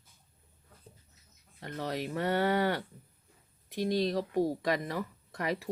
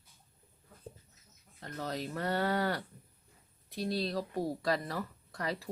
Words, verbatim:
อร่อยมากที่นี่เขาปลูกกันเนาะขายถูก